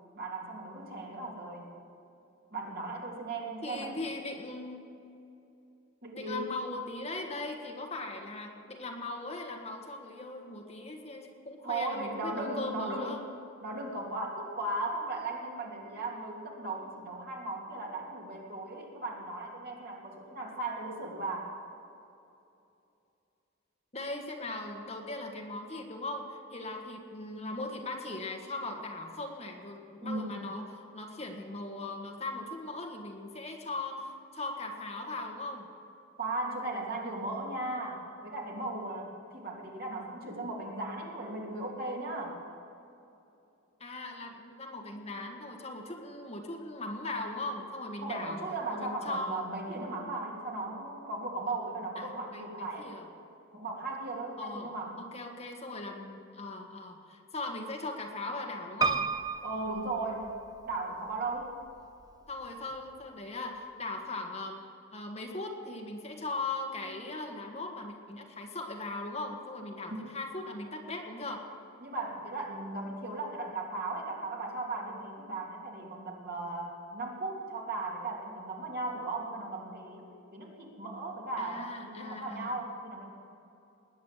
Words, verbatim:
Bà làm xong một cái chè nữa rồi. Bà thử nói lại tôi sẽ nghe. Thì thì định định, định làm màu một tí đấy. Đây thì có phải là định làm màu ấy, làm màu cho người yêu một tí cũng khoe mình cũng biết nấu cơm màu nữa. Nó đừng có quá tốt quá, không lại lanh nhưng mà đến nhá, mới tập nấu chỉ nấu hai món kia là đã đủ bền rồi ấy. Các bạn thử nói lại tôi nghe xem là có chỗ nào sai tôi sửa vào. Đây xem nào, đầu tiên là cái món thịt đúng không? Thì là thịt là mua thịt ba chỉ này, cho vào tảo không này, rồi bao giờ mà nó nó chuyển thành màu, nó ra một chút mỡ thì mình sẽ cho cho cà pháo vào đúng không? Khoan, chỗ này là ra nhiều mỡ nha. Với cả cái màu thịt bảo cái ý là nó sẽ chuyển sang màu bánh rán ấy, của mình mới ok nhá. À là ra màu bánh rán rồi cho một chút một chút mắm vào đúng không? Xong rồi mình đảo. Một chút là bà cho khoảng mấy thìa nước mắm vào cho nó có vừa có màu với cả nó có khoảng mấy thìa. Khoảng hai thìa thôi. Ờ, ok ok, xong rồi là ờ ờ sau là mình sẽ cho cà pháo vào đảo đúng không? Ờ đúng rồi. Đảo khoảng bao lâu? Xong rồi sau, sau đấy là đảo khoảng uh, mấy phút thì mình sẽ cho cái lá nốt mà mình, mình đã thái sợi vào đúng không? Xong rồi mình đảo thêm hai phút là mình tắt bếp đúng chưa? Nhưng mà cái đoạn mà mình thiếu là cái đoạn cà pháo ấy, cà pháo bà cho vào thì mình làm sẽ phải để khoảng tầm uh, năm phút cho gà với cả nó ngấm vào nhau đúng không? Nó ngấm cái cái nước thịt mỡ với cả à, à, nó vào nhau.